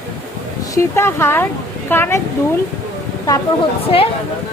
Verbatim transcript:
সীতাহার, কানের দুল, তারপর হচ্ছে